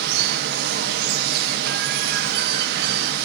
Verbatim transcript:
(no speech)